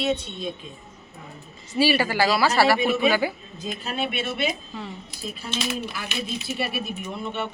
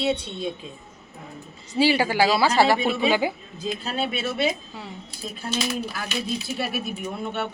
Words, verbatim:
নিয়েছি একে নীলটাতে লাগাও মা সাদা ফুল ফুল হবে যেখানে বেরোবে সেখানে আগে দিচ্ছি কাকে দিবি অন্য কাউকে